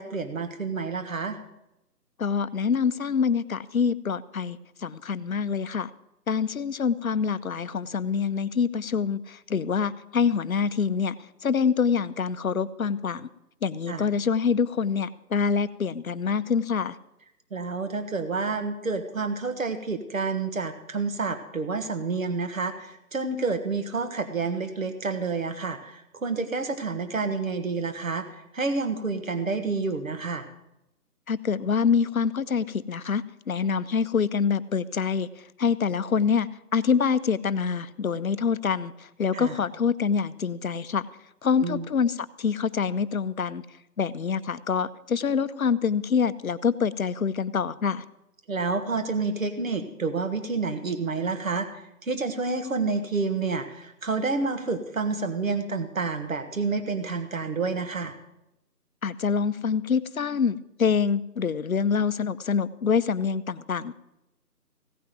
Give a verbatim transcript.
เปลี่ยนมากขึ้นไหมล่ะคะก็แนะนำสร้างบรรยากาศที่ปลอดภัยสำคัญมากเลยค่ะการชื่นชมความหลากหลายของสำเนียงในที่ประชุมหรือว่าให้หัวหน้าทีมเนี่ยแสดงตัวอย่างการเคารพความต่างอย่างนี้ก็จะค่ะช่วยให้ทุกคนเนี่ยกล้าแลกเปลี่ยนกันมากขึ้นค่ะ แล้วถ้าเกิดว่าเกิดความเข้าใจผิดกันจากคำศัพท์หรือว่าสำเนียงนะคะจนเกิดมีข้อขัดแย้งเล็กๆกันเลยอะค่ะควรจะแก้สถานการณ์ยังไงดีล่ะคะให้ยังคุยกันได้ดีอยู่นะคะถ้าเกิดว่ามีความเข้าใจผิดนะคะแนะนำให้คุยกันแบบเปิดใจให้แต่ละคนเนี่ยอธิบายเจตนาโดยไม่โทษกันแล้วก็ขอค่ะโทษกันอย่างจริงใจค่ะพร้อมทบทวอืม นศัพท์ที่เข้าใจไม่ตรงกันแบบนี้อะค่ะก็จะช่วยลดความตึงเครียดแล้วก็เปิดใจคุยกันต่อค่ะ แล้วพอจะมีเทคนิคหรือว่าวิธีไหนอีกไหมล่ะคะที่จะช่วยให้คนในทีมเนี่ยเขาได้มาฝึกฟังสำเนียงต่างๆแบบที่ไม่เป็นทางการด้วยนะคะอาจจะลองฟังคลิปสั้นเพลงหรือเรื่องเล่าสนุกๆด้วยสำเนียงต่างๆ